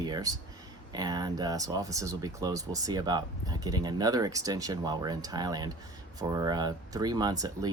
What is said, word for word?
years. And uh, so offices will be closed. We'll see about uh, getting another extension while we're in Thailand for uh, three months at least.